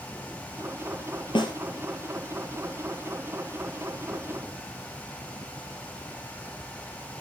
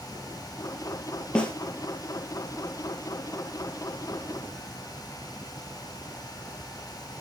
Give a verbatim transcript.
(no speech)